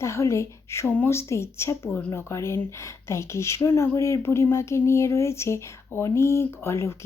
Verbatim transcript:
তাহলে সমস্ত ইচ্ছা পূর্ণ করেন। তাই কৃষ্ণনগরের বুড়িমাকে নিয়ে রয়েছে অনেক অলৌকিক